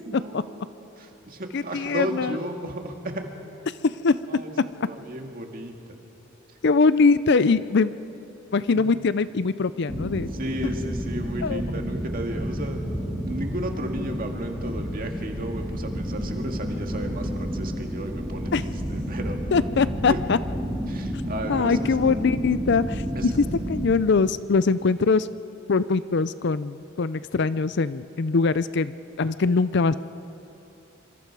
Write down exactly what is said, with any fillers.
Qué tierna. Bien bonita. Qué bonita. Y me imagino muy tierna y muy propia, ¿no? De... Sí, sí, sí, muy linda, ¿no? Que nadie, o sea, ningún otro niño me habló en todo el viaje y luego me puse a pensar, seguro esa niña sabe más francés que yo y me pone triste, pero... Ay, Ay qué bonita. Es... Y sí está cañón los, los encuentros fortuitos con, con extraños en, en lugares que, a los que nunca vas